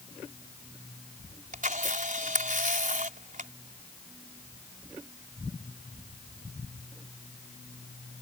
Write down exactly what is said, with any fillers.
(no speech)